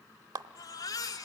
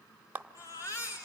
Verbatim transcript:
(no speech)